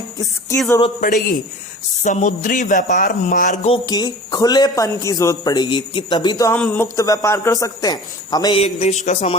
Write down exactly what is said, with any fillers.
किसकी जरूरत पड़ेगी? समुद्री व्यापार मार्गों की खुलेपन की जरूरत पड़ेगी कि तभी तो हम मुक्त व्यापार कर सकते हैं। हमें एक देश का सामान